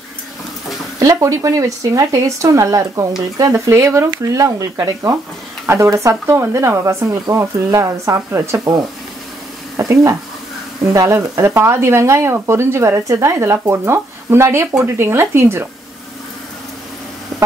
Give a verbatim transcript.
எல்லாம் பொடி பண்ணி வச்சிட்டீங்கன்னா டேஸ்ட்டும் நல்லா இருக்கும் உங்களுக்கு அந்த ஃப்ளேவரும் ஃபுல்லா உங்களுக்கு கிடைக்கும் அதோட சத்தம் வந்து நம்ம பசங்களுக்கும் ஃபுல்லா சாப்பிட்டு வச்ச போவும் பாத்தீங்களா இந்த அளவு அத பாதி வெங்காயம் பொரிஞ்சு வரச்சே தான் இதெல்லாம் போடணும் முன்னாடியே போட்டுட்டீங்கன்னா தீஞ்சிரும்